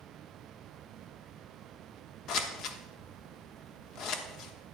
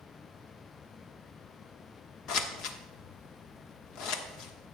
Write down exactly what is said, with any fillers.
(no speech)